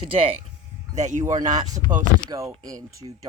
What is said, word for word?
today that you are not supposed to go into darkness.